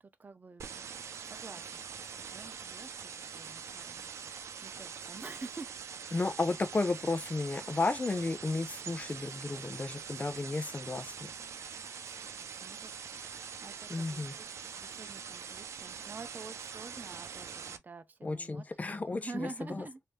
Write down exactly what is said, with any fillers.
тут как бы согласна. Ну, а вот такой вопрос у меня. Важно ли уметь слушать друг друга, даже когда вы не согласны? Угу. Но это очень сложно, а когда все очень, очень я согласна.